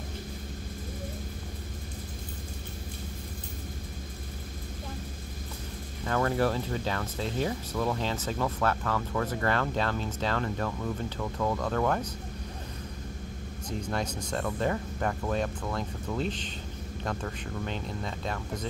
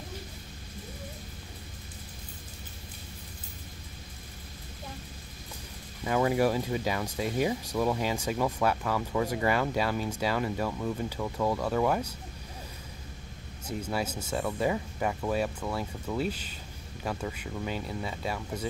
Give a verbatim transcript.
Now we're going to go into a downstay here. It's a little hand signal, flat palm towards the ground. Down means down and don't move until told otherwise. So he's nice and settled there. Back away up the length of the leash. Gunther should remain in that down position.